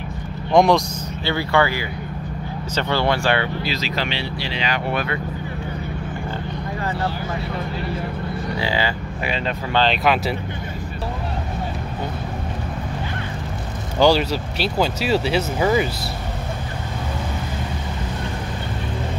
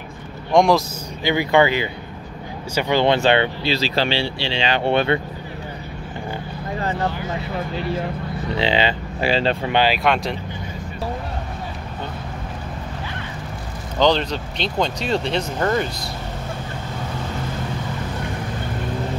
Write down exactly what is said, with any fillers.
almost every car here, except for the ones that are usually come in, in and out or whatever. Yeah. I got enough for my short video. Yeah, I got enough for my content. Oh, there's a pink one too, the his and hers.